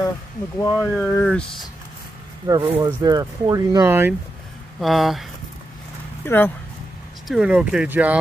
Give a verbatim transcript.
Uh, Meguiar's, whatever it was there, forty-nine. Uh, you know, it's doing an okay job.